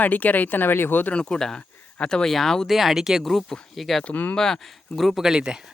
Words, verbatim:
ಅಡಿಕೆ ರೈತನ ಬಳಿ ಹೋದ್ರೂ ಕೂಡ ಅಥವಾ ಯಾವುದೇ ಅಡಿಕೆ ಗ್ರೂಪ್, ಈಗ ತುಂಬ ಗ್ರೂಪ್ಗಳಿದೆ,